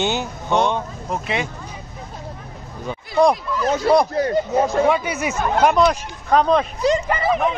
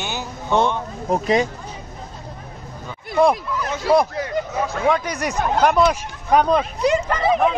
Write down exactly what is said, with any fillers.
Oh, okay. Oh, oh, what is this? Khamosh, khamosh.